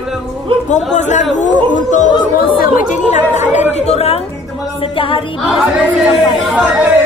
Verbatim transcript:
Kompos lagu untuk sponsor. Macam inilah keadaan kita orang setiap hari bila sampai.